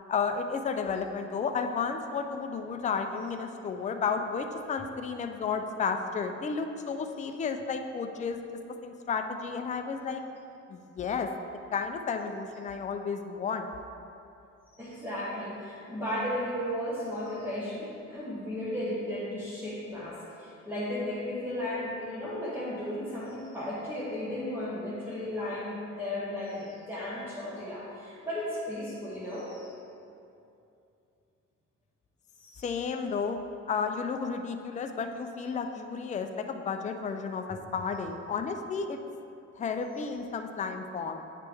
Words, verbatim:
Uh, it is a development though. I once saw two dudes arguing in a store about which sunscreen absorbs faster. They looked so serious, like coaches discussing strategy, and I was like, yes, the kind of evolution I always want. Same though. Uh, you look ridiculous, but you feel luxurious, like a budget version of a spa day. Honestly, it's therapy in some slime form.